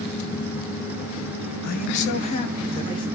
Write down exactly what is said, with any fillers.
I am so happy that I